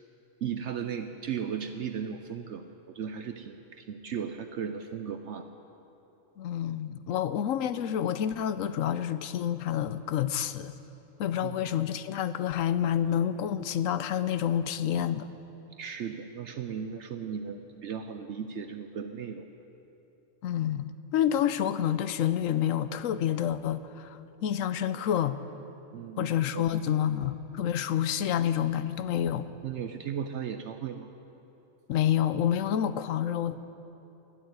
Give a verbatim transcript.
以他的那就有了陈粒的那种风格嘛，我觉得还是挺挺具有他个人的风格化的。嗯，我我后面就是我听他的歌，主要就是听他的歌词，我也不知道为什么，就听他的歌还蛮能共情到他的那种体验的。是的，那说明那说明你能比较好的理解这首歌的内容。嗯，因为当时我可能对旋律也没有特别的呃印象深刻，或者说怎么特别熟悉啊那种感觉都没有。那你有去听过他的演唱会吗？没有，我没有那么狂热。我